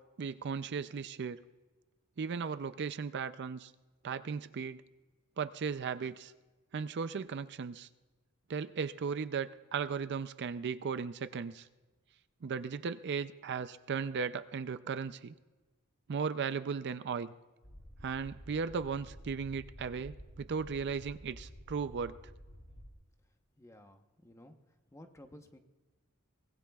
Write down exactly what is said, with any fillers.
we consciously share. Even our location patterns, typing speed, purchase habits, and social connections tell a story that algorithms can decode in seconds. The digital age has turned data into a currency more valuable than oil, and we are the ones giving it away without realizing its true worth. Yeah, you know what troubles me?